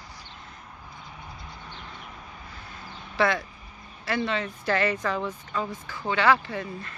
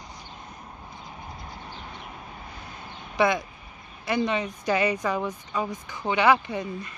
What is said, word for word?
But in those days I was I was caught up in